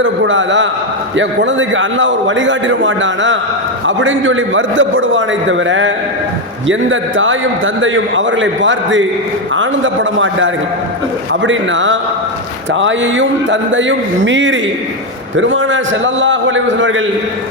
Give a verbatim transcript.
கூடாதா, என் குழந்தைக்கு அல்லாஹ் ஒரு வழிகாட்டிட மாட்டானா அப்படின்னு சொல்லி வருத்தப்படுவானே தவிர எந்த தாயும் தந்தையும் அவர்களை பார்த்து ஆனந்தப்பட மாட்டார்கள். அப்படின்னா தாயையும் தந்தையும் மீறி பெருமானார் ஸல்லல்லாஹு அலைஹி வஸல்லம் அவர்கள்